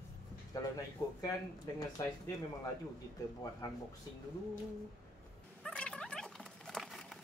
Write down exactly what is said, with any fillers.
Kalau nak ikutkan dengan saiz dia memang laju, kita buat unboxing dulu.